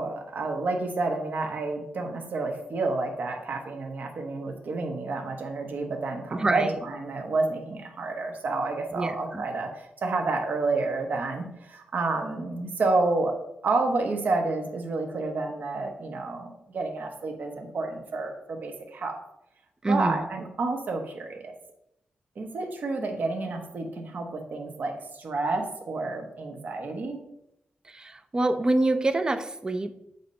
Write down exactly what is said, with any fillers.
Uh, like you said, I mean, I, I don't necessarily feel like that caffeine in the afternoon was giving me that much energy, but then come Right. nighttime, it was making it harder. So I guess I'll, Yeah. I'll try to to have that earlier then. Um, so all of what you said is is really clear then that you know getting enough sleep is important for for basic health. But Mhm. I'm also curious, is it true that getting enough sleep can help with things like stress or anxiety? Well, when you get enough sleep,